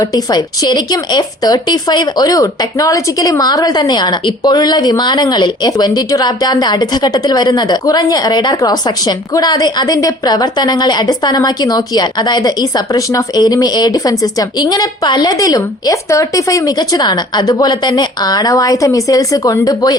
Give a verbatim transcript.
Thirty five. ശരിക്കും F thirty five ഒരു technologically Marvel തന്നെയാണ്. ഇപ്പോഴുള്ള വിമാനങ്ങളിൽ എഫ് ട്വന്റി ടു റാപ്റ്റാറിന്റെ അടുത്ത ഘട്ടത്തിൽ വരുന്നത് കുറഞ്ഞ റേഡാർ ക്രോസ് സെക്ഷൻ, കൂടാതെ അതിന്റെ പ്രവർത്തനങ്ങളെ അടിസ്ഥാനമാക്കി നോക്കിയാൽ, അതായത് ഈ suppression of enemy air defence system, ഇങ്ങനെ പലതിലും എഫ് തേർട്ടി ഫൈവ് മികച്ചതാണ്. അതുപോലെ തന്നെ ആണവായുധ മിസൈൽസ് കൊണ്ടുപോയി